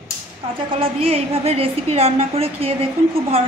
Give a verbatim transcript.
কাঁচা কলা দিয়ে এইভাবে রেসিপি রান্না করে খেয়ে দেখুন, খুব ভালো।